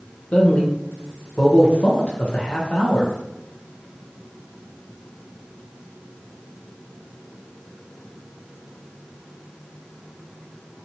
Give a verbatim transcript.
Suddenly, Bobo thought of the half hour.